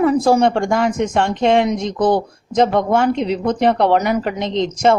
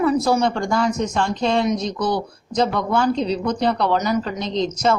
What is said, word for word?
हम सौ में प्रधान श्री सांख्यायन जी को जब भगवान की विभूतियों का वर्णन करने की इच्छा